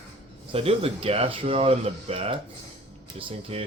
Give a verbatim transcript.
So I do have the gas rod in the back, just in case